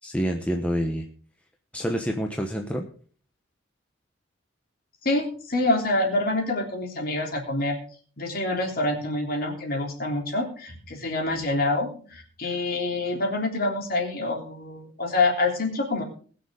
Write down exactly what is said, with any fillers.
Sí, entiendo. ¿Y sueles ir mucho al centro? Sí, sí, o sea, normalmente voy con mis amigas a comer. De hecho, hay un restaurante muy bueno que me gusta mucho, que se llama Gelao. Y normalmente vamos ahí, o, o sea, al centro como